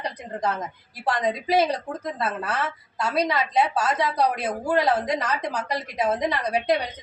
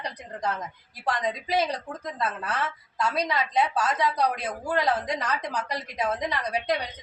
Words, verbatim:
கழிச்சுட்டு இருக்காங்க. இப்ப அந்த ரிப்ளை எங்களுக்கு கொடுத்திருந்தாங்கன்னா தமிழ்நாட்டுல பாஜகவுடைய ஊழலை வந்து நாட்டு மக்கள் கிட்ட வந்து நாங்க வெட்ட வெளிச்சு